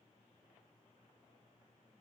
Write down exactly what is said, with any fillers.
(no speech)